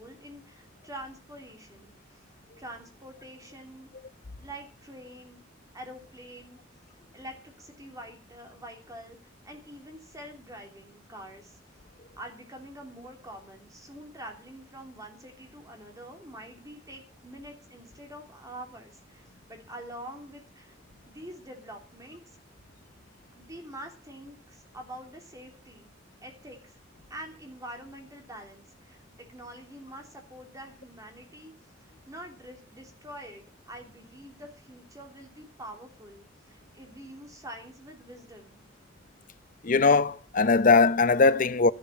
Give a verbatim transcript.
role in transportation. Transportation like train, aeroplane, electricity vehit- uh, vehicle, and even self-driving cars are becoming a more common. Soon traveling from one city to another might be take minutes instead of hours. But along with these developments, we must think about the safety, ethics, and environmental balance. Technology must support the humanity, not dres- destroy it. I believe the future will be powerful if we use science with wisdom. You know, another another thing was